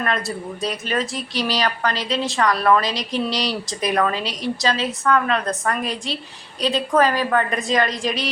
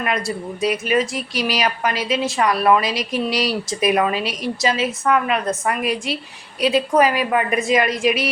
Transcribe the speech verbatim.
ਨਾਲ ਜ਼ਰੂਰ ਦੇਖ ਲਿਓ ਜੀ। ਕਿਵੇਂ ਆਪਾਂ ਨੇ ਇਹਦੇ ਨਿਸ਼ਾਨ ਲਾਉਣੇ ਨੇ, ਕਿੰਨੇ ਇੰਚ ਤੇ ਲਾਉਣੇ ਨੇ, ਇੰਚਾਂ ਦੇ ਹਿਸਾਬ ਨਾਲ ਦੱਸਾਂਗੇ ਜੀ। ਇਹ ਦੇਖੋ ਐਵੇਂ ਬਾਰਡਰ ਜੇ ਵਾਲੀ ਜਿਹੜੀ